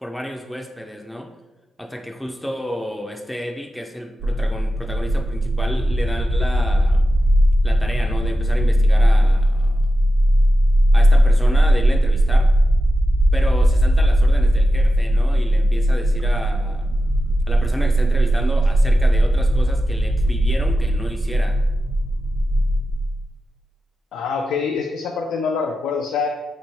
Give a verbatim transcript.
por varios huéspedes, ¿no? Hasta que justo este Eddie, que es el protagon- protagonista principal, le dan la, la tarea, ¿no? De empezar a investigar a, a esta persona, de irle a entrevistar, pero se salta las órdenes del jefe, ¿no? Y le empieza a decir a, a la persona que está entrevistando acerca de otras cosas que le pidieron que no hiciera. Ah, ok, es que esa parte no la recuerdo, o sea,